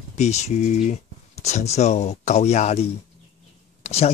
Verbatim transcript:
必须承受高压力。